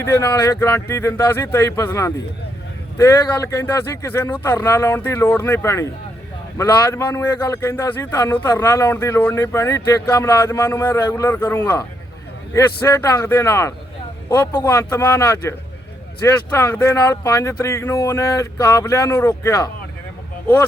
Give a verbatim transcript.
ਦੇ ਨਾਲ ਇਹ ਗਰੰਟੀ ਦਿੰਦਾ ਸੀ तेईस ਫਸਲਾਂ ਦੀ ਤੇ ਇਹ ਗੱਲ ਕਹਿੰਦਾ ਸੀ ਕਿਸੇ ਨੂੰ ਧਰਨਾ ਲਾਉਣ ਦੀ ਲੋੜ ਨਹੀਂ ਪੈਣੀ। ਮੁਲਾਜ਼ਮਾਂ ਨੂੰ ਇਹ ਗੱਲ ਕਹਿੰਦਾ ਸੀ ਤੁਹਾਨੂੰ ਧਰਨਾ ਲਾਉਣ ਦੀ ਲੋੜ ਨਹੀਂ ਪੈਣੀ, ਠੇਕਾ ਮੁਲਾਜ਼ਮਾਂ ਨੂੰ ਮੈਂ ਰੈਗੂਲਰ ਕਰੂੰਗਾ। ਇਸੇ ਢੰਗ ਦੇ ਨਾਲ ਉਹ ਭਗਵੰਤ ਮਾਨ ਅੱਜ ਜਿਸ ਢੰਗ ਦੇ ਨਾਲ ਪੰਜ ਤਰੀਕ ਨੂੰ ਉਹਨੇ ਕਾਫਲਿਆਂ ਨੂੰ ਰੋਕਿਆ, ਉਹ